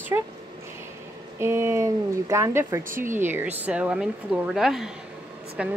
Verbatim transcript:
in Uganda for two years. So I'm in Florida, spending